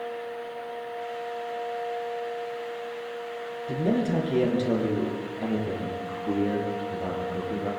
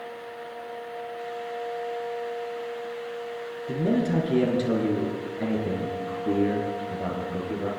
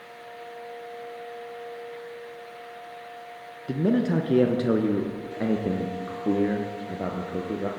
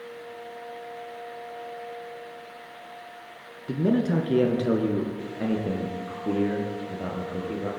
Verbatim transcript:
Did Minitaki ever tell you anything queer about the Poké Rock?